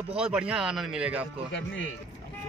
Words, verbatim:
बहुत बढ़िया आनंद मिलेगा आपको।